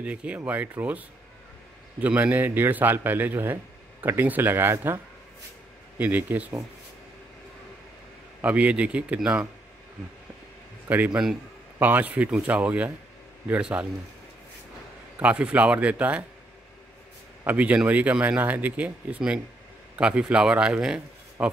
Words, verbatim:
देखिए वाइट रोज़ जो मैंने डेढ़ साल पहले जो है कटिंग से लगाया था, ये देखिए इसको अब ये देखिए कितना करीबन पाँच फीट ऊंचा हो गया है डेढ़ साल में। काफ़ी फ्लावर देता है। अभी जनवरी का महीना है, देखिए इसमें काफ़ी फ्लावर आए हुए हैं।